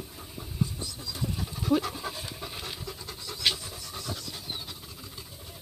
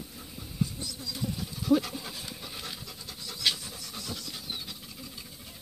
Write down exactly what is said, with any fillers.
อุ๊ย